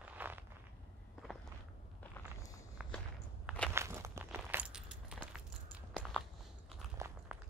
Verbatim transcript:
(no speech)